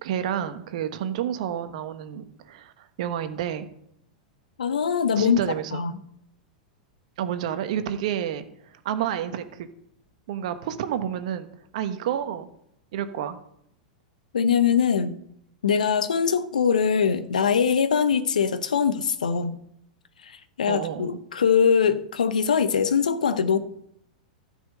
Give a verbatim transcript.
걔랑 그 전종서 나오는 영화인데 아, 나 뭔지 진짜 재밌어. 알아. 아, 뭔지 알아? 이거 되게 아마 이제 그 뭔가 포스터만 보면은 아, 이거 이럴 거야. 왜냐면은 내가 손석구를 나의 해방일지에서 처음 봤어. 어어. 그래가지고 그 거기서 이제 손석구한테 녹